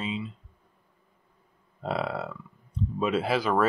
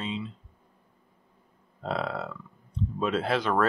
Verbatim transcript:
Um, but it has a red